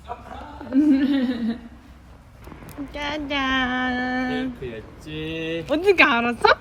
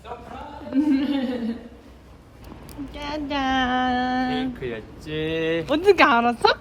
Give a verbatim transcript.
짜잔. 케이크였지. 어떻게 알았어?